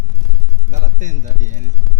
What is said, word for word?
dalla tenda viene